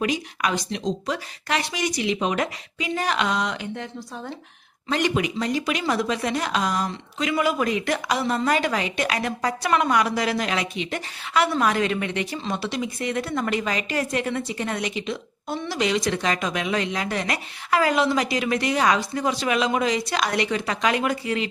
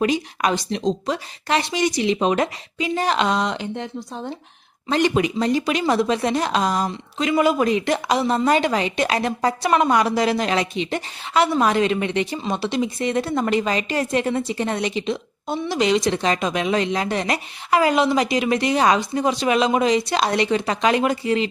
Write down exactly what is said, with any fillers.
പൊടി, ആവശ്യത്തിന് ഉപ്പ്, കാശ്മീരി ചില്ലി പൗഡർ, പിന്നെ എന്തായിരുന്നു സാധനം മല്ലിപ്പൊടി മല്ലിപ്പൊടിയും അതുപോലെ തന്നെ കുരുമുളക് പൊടിയിട്ട് അത് നന്നായിട്ട് വഴറ്റി അതിൻ്റെ പച്ചമണം മാറുന്നവരൊന്ന് ഇളക്കിയിട്ട് അതൊന്ന് മാറി വരുമ്പോഴത്തേക്കും മൊത്തത്തിൽ മിക്സ് ചെയ്തിട്ട് നമ്മുടെ ഈ വഴറ്റി വെച്ചേക്കുന്ന ചിക്കൻ അതിലേക്ക് ഇട്ട് ഒന്ന് വേവിച്ചെടുക്കുക കേട്ടോ, വെള്ളം ഇല്ലാണ്ട് തന്നെ. ആ വെള്ളം ഒന്ന് വറ്റി വരുമ്പോഴത്തേക്ക് ആവശ്യത്തിന് കുറച്ച് വെള്ളം കൂടെ ഒഴിച്ച് അതിലേക്ക് ഒരു തക്കാളിയും കൂടെ കീറി